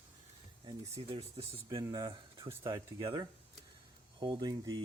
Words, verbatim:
And you see there's this has been uh, twist tied together, holding the